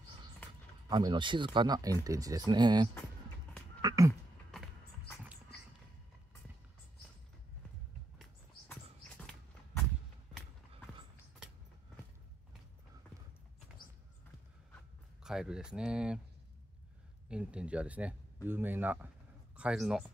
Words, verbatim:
雨の静かな炎天地ですね。カエルですね。炎天寺はですね、有名なカエルの